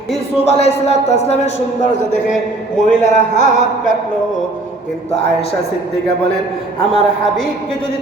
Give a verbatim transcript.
ইউসুফ আলাইহিস সালামের সৌন্দর্য দেখে মহিলারা হাত কাটলো, কিন্তু আয়েশা সিদ্দিকা বলেন আমার হাবিবকে যদি